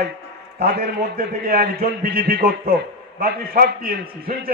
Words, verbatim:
তাদের মধ্যে থেকে একজন বিজেপি করত, বাকি সব টিএমসি। শুনছেন?